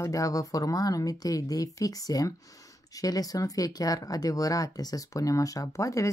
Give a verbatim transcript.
de a vă forma anumite idei fixe și ele să nu fie chiar adevărate, să spunem așa. Poate veți